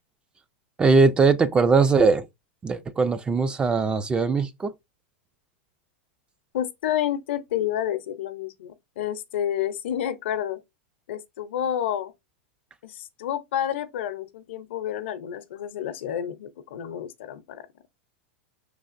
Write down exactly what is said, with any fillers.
Eh, ¿todavía te acuerdas de, de cuando fuimos a Ciudad de México? Justamente te iba a decir lo mismo. Este, sí me acuerdo. Estuvo, estuvo padre, pero al mismo tiempo hubieron algunas cosas en la Ciudad de México que no me gustaron para nada.